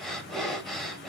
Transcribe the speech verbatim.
(no speech)